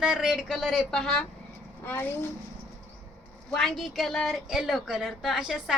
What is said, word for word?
तर red colour आहे पहा, आणि वांगी कलर, येलो कलर. तर अशा